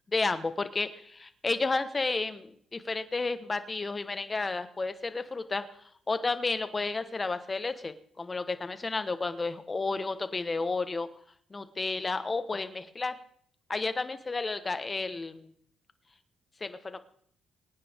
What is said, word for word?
de ambos, porque ellos hacen diferentes batidos y merengadas, puede ser de fruta o también lo pueden hacer a base de leche, como lo que está mencionando, cuando es Oreo, topping de Oreo, Nutella, o pueden mezclar. Allá también se da el, alga- el se me fue, no,